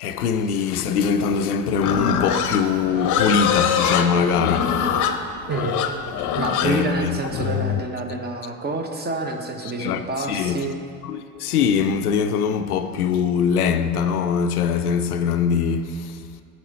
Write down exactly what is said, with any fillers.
E quindi sta diventando sempre un po' più pulita, diciamo, la gara. Mm. Ma pulita E- nel senso della, della- della corsa, nel senso dei la- Sì, sorpassi. sì, sta diventando un po' più lenta, no? Cioè, senza grandi